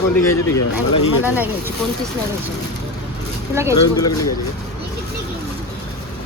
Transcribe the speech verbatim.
कोणती घ्यायची ती घ्या. मला ही मला नाही घ्यायची, कोणतीच नाही घ्यायची. तुला घ्यायची? तुला घ्यायची.